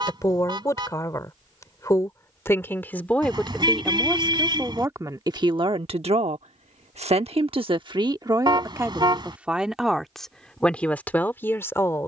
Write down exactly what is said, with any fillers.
a poor woodcarver, who, thinking his boy would be a more skilful workman if he learned to draw, sent him to the Free Royal Academy of Fine Arts when he was twelve years old.